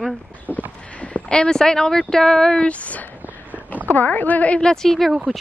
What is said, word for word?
En we zijn alweer thuis. Kom maar, ik wil even laten zien weer hoe goed